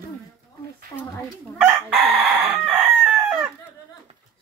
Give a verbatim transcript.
Mas pang maayos mo.